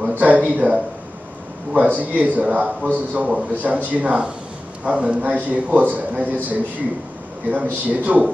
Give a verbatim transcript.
我们在地的，不管是业者啦，或是说我们的乡亲啊，他们那些过程、那些程序，给他们协助。